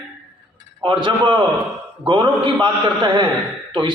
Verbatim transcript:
और जब गौरव की बात करते हैं तो